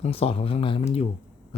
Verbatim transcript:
ต้องสอดของข้างในมันอยู่